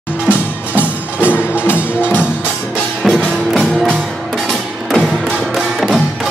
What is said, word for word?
(no speech)